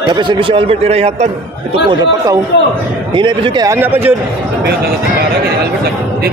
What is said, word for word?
Dapat servisyo Albert iray hatag. Ito po, napakaw. Hinay pa dyan kaya, anak pa dyan.